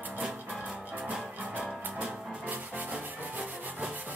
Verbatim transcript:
(no speech)